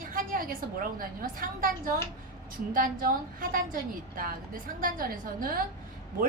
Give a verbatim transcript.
한의학에서 뭐라고 나뉘냐면 상단전, 중단전, 하단전이 있다. 근데 상단전에서는 뭘